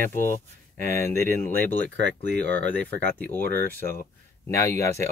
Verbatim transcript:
example and they didn't label it correctly, or, or they forgot the order, so now you gotta say,